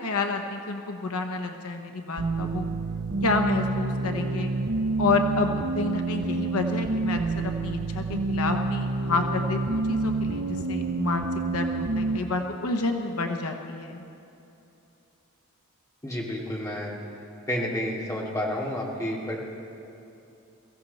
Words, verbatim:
ख़्याल आते हैं कि उनको बुरा ना लग जाए मेरी बात का, वो क्या महसूस करेंगे। और अब कहीं न कहीं यही वजह है कि मैं अक्सर अपनी इच्छा के खिलाफ भी हाँ कर देती हूँ चीज़ों के लिए, जिससे मानसिक दर्द होता है, कई बार तो उलझन भी बढ़ जाती है। जी, बिल्कुल, मैं कहीं न कहीं समझ पा रहा हूँ आपकी प